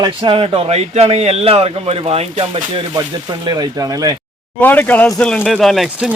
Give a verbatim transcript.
Collection ആണ് കേട്ടോ. Rate ആണെങ്കിൽ എല്ലാവർക്കും ഒരു വാങ്ങിക്കാൻ പറ്റിയ ഒരു ബഡ്ജറ്റ് ഫ്രണ്ട്ലി റേറ്റ് ആണ് അല്ലേ. ഒരുപാട് കളേഴ്സുകളുണ്ട്. ഇതാ നെക്സ്റ്റ്